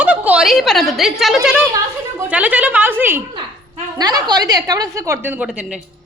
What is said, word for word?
କରି ହି ପାରନ୍ତା ଚାଲ ଚାଲ ଚାଲ ଚାଲ ମାଉସୀ ନା ନା କରିଦେ ଏକା ବେଳେ ସେ କରିଦିଅନ୍ତୁ ଗୋଟେ ଦିନରେ